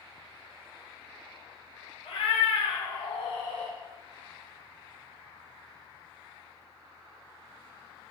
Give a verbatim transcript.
(no speech)